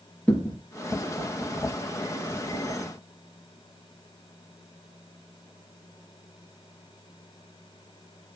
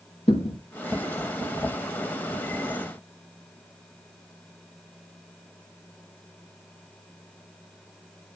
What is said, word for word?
(no speech)